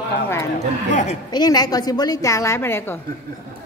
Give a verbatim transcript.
ของหวานเป็นยังไงก่อนสิบริจาคหลายไปเลยก่อน